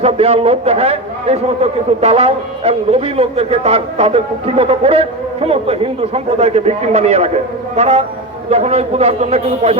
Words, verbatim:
দেওয়ার লোক দেখায় এই সমস্ত কিছু দালাল এবং লোভী লোকদেরকে তাদের কুক্ষিগত করে সমস্ত হিন্দু সম্প্রদায়কে ভিকটিম বানিয়ে রাখে। তারা যখন ওই পূজার জন্য কিছু পয়সা